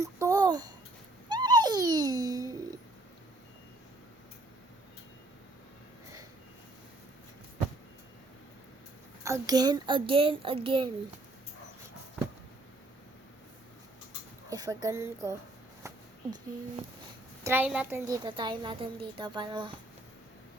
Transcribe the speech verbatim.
to. Ay! Again, again, again. If I ganun ko. Try natin dito, try natin dito para